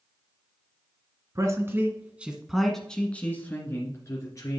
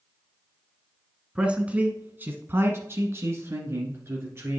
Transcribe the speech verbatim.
Presently, she spied Chi-Chi swinging through the trees.